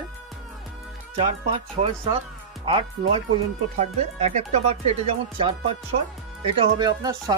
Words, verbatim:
চার পাঁচ ছয় সাত আট নয় পর্যন্ত থাকবে। এক একটা বাক্সে, এটা যেমন চার পাঁচ ছয়, এটা হবে আপনার